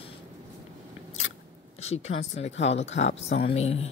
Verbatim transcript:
She constantly called the cops on me.